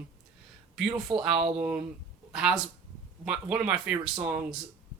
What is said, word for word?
Beautiful album. Has my, one of my favorite songs